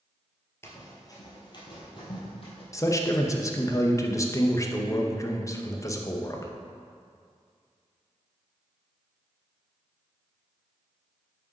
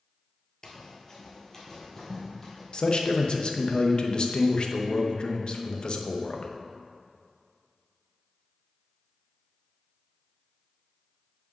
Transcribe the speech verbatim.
Such differences compel you to distinguish the world of dreams from the physical world.